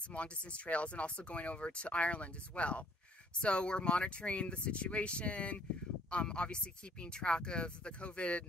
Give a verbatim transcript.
some long distance trails and also going over to Ireland as well. So we're monitoring the situation, um, obviously keeping track of the COVID